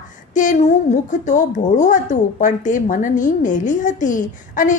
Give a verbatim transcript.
તેનું મુખ તો ભોળું હતું, પણ તે મનની મેલી હતી અને